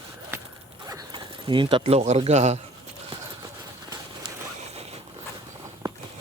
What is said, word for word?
Yung tatlo karga ha.